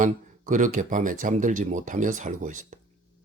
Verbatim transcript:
그렇게 밤에 잠들지 못하며 살고 있었다.